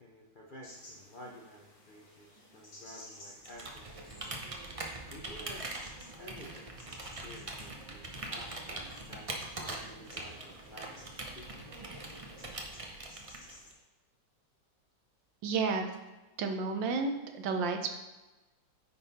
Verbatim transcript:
And perverse environment, which is non-value like acting. We do have evidence here Yeah, the moment the lights